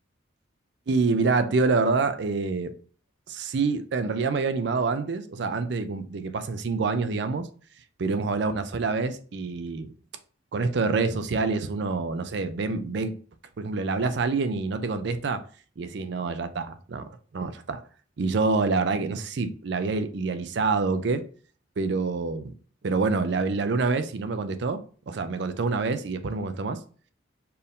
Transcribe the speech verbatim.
Y mirá, tío, la verdad, eh, sí, en realidad me había animado antes, o sea, antes de, cum- de que pasen cinco años, digamos, pero hemos hablado una sola vez y con esto de redes sociales uno, no sé, ve, ve, por ejemplo, le hablas a alguien y no te contesta y decís, no, ya está, no, no, ya está. Y yo, la verdad que no sé si la había idealizado o qué, pero, pero bueno, le, le hablé una vez y no me contestó, o sea, me contestó una vez y después no me contestó más.